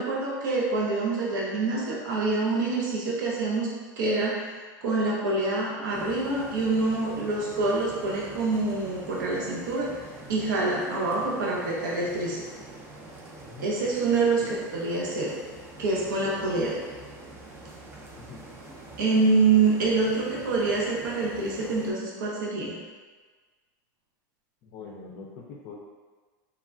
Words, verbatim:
Recuerdo que cuando íbamos allá al gimnasio había un ejercicio que hacíamos que era con la polea arriba y uno los codos los pone como contra la cintura y jala abajo para apretar el tríceps. Ese es uno de los que podría hacer, que es con la polea. En el otro que podría hacer para el tríceps, entonces, ¿cuál sería? Bueno, el otro tipo